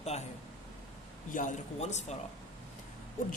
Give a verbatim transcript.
है, याद रखो वंस फॉर ऑल। और